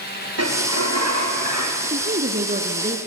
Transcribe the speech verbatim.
Continue to wiggle the leaf.